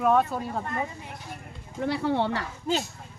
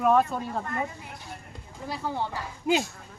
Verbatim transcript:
ล้อชนกับรถรู้ไหมข้าวหอมน่ะนี่